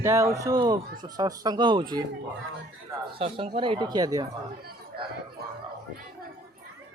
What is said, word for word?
এটা হচ্ছে সৎসঙ্গ হচ্ছে সৎসঙ্গ করে এইটা খিয়া দিও